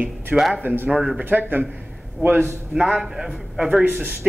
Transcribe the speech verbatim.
to Athens in order to protect them was not a, a very sustainable